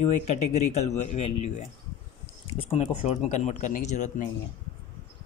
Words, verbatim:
वो एक categorical value है, इसको मेरे को फ्लोट में कन्वर्ट करने की ज़रूरत नहीं है।